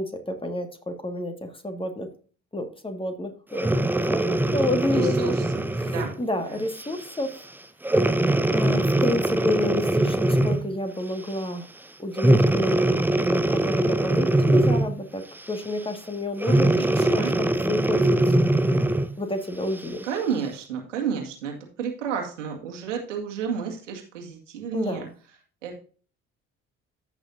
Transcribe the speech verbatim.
в принципе, понять, сколько у меня тех свободных, ну, свободных, Ресурсов, да. да, ресурсов, э, в принципе, реалистично, сколько я бы могла уделить ему какой-то дополнительный заработок, потому что, мне кажется, мне он нужен чисто, чтобы выплатить вот эти долги. Конечно, конечно, это прекрасно. Уже ты уже мыслишь Да. позитивнее. Э